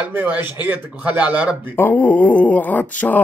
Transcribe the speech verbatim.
وعيش حياتك وخلي على ربي. اوه عطشان.